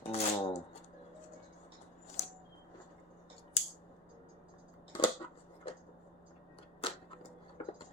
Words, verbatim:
어.